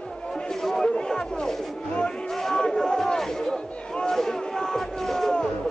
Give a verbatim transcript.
Boliviano! Boliviano! Boliviano!